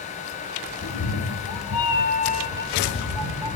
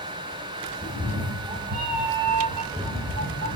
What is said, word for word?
(no speech)